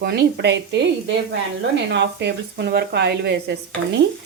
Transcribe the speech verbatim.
కొని ఇప్పుడైతే ఇదే ప్యాన్లో నేను హాఫ్ టేబుల్ స్పూన్ వరకు ఆయిల్ వేసేసుకొని